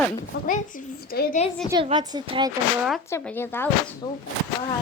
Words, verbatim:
В двадцять третьому році мені дали супер багато.